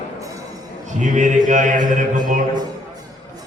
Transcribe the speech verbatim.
ഈ വേദിക്കായി അണിനിരക്കുമ്പോൾ